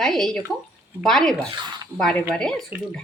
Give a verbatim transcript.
তাই এইরকম বারে বারে বারে বারে শুধু